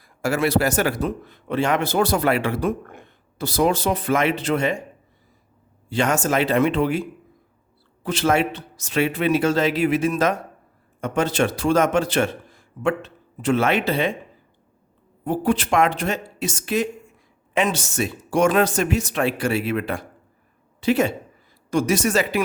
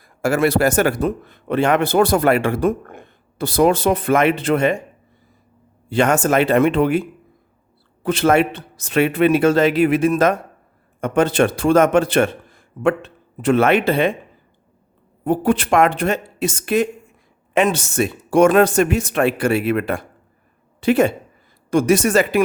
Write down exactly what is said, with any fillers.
अगर मैं इसको ऐसे रख दूं और यहाँ पे सोर्स ऑफ लाइट रख दूं तो सोर्स ऑफ लाइट जो है यहाँ से लाइट एमिट होगी, कुछ लाइट स्ट्रेट वे निकल जाएगी with in the aperture through the aperture, but जो लाइट है वो कुछ पार्ट जो है इसके एंड्स से, कॉर्नर से भी स्ट्राइक करेगी बेटा, ठीक है। तो दिस इज एक्टिंग